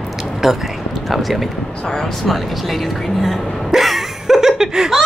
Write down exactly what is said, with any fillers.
Okay, that was yummy. Sorry, I was smiling at a lady with green hair.